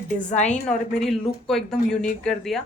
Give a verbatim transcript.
Design और मेरी look को एकदम यूनिक कर दिया।